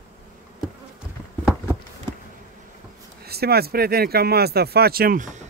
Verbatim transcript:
Stimați prieteni, cam asta facem.